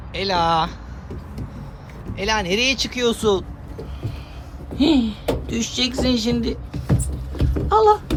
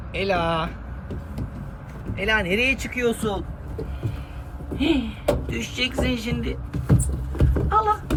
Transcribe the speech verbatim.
Ela. Ela nereye çıkıyorsun? Hii, düşeceksin şimdi. Allah.